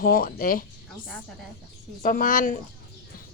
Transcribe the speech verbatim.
โหดเด้ประมาณ